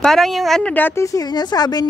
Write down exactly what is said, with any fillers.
Parang yung ano dati, sinasabi